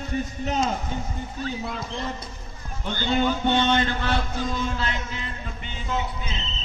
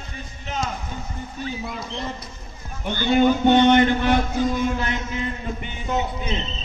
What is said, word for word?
Krishna, T C C Market. Continuing point ng Alto nineteen to B sixteen.